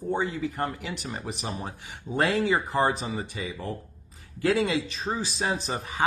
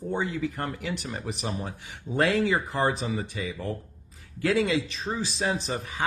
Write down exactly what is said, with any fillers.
before you become intimate with someone, laying your cards on the table, getting a true sense of how